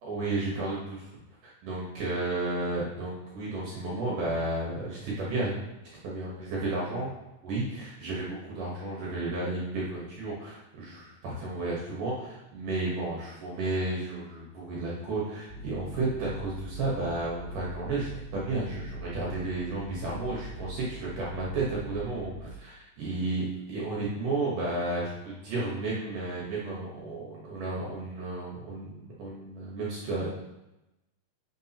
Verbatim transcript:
Oui, j'ai perdu le pouce. Donc, euh, donc oui, dans ces moments, bah, j'étais pas bien. J'étais pas bien. J'avais l'argent, oui, j'avais beaucoup d'argent, j'avais là une belle voiture, je partais en voyage souvent, mais bon, je fumais, je, je bourrais de l'alcool, et en fait, à cause de ça, bah, en fin de journée, j'étais pas bien. Je, je regardais les gens bizarrement, et je pensais que je vais perdre ma tête à bout d'un moment. Et, et honnêtement, bah, je peux te dire, même, euh, même euh, on, on a, on, a- on, on a même situa-